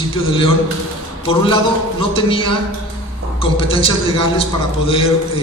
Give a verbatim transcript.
municipio de León, por un lado, no tenía competencias legales para poder eh,